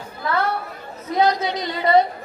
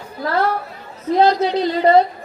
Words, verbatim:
Now C R J D leader